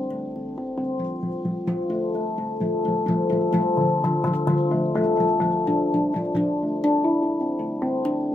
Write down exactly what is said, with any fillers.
(no speech)